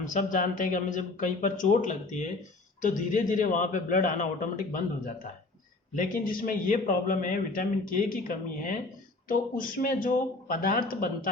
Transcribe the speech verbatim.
हम सब जानते हैं कि हमें जब कहीं पर चोट लगती है तो धीरे धीरे वहाँ पे ब्लड आना ऑटोमेटिक बंद हो जाता है, लेकिन जिसमें ये प्रॉब्लम है, विटामिन के की कमी है, तो उसमें जो पदार्थ बनता